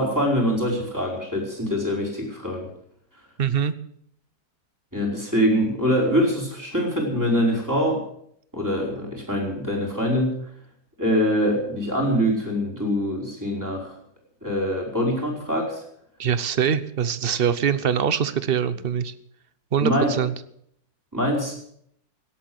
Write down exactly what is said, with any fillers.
Vor allem, wenn man solche Fragen stellt, das sind ja sehr wichtige Fragen. Mhm. Ja, deswegen, oder würdest du es schlimm finden, wenn deine Frau oder ich meine deine Freundin äh, dich anlügt, wenn du sie nach äh, Bodycount fragst? Ja, safe. Das, das wäre auf jeden Fall ein Ausschlusskriterium für mich. hundert Mein, Prozent. meinst